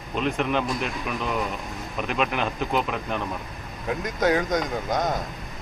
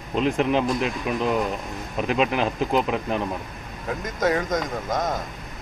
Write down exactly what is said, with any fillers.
ಪೊಲೀಸರನ್ನ ಮುಂದೆ ಇಟ್ಕೊಂಡು ಪ್ರತಿಭಟನೆ ಹತ್ತಕ್ಕೋ ಪ್ರಯತ್ನ ಮಾಡ್ತಾರೆ. ಖಂಡಿತ ಹೇಳ್ತಾ ಇದ್ದೀನಲ್ಲ,